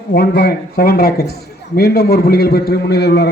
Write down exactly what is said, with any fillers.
One point seven rockets மீண்டும் ஒரு புள்ளிகள் பெற்று முன்னிலை உள்ளார்.